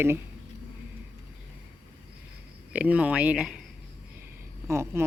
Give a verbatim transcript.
นี่เป็นหมอยเลยออกหม